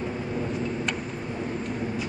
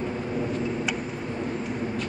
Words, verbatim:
(no speech)